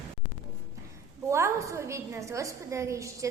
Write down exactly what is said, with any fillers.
Благословіть нас, Господи, ще